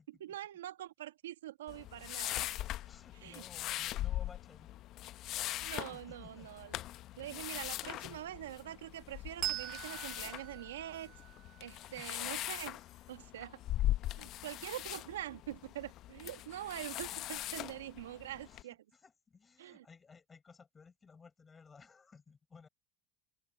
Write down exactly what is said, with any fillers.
No, no compartí su hobby para nada. No, no hubo match ahí. No, no, no. Le dije, mira, la próxima vez, de verdad, creo que prefiero que me invites al cumpleaños de mi ex. Este, no sé, o sea, cualquier otro plan, pero no vuelvas al senderismo, gracias. Hay, hay, hay cosas peores que la muerte, la verdad. Bueno.